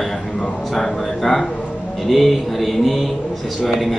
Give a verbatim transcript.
Saya membangun usaha mereka. Jadi hari ini sesuai dengan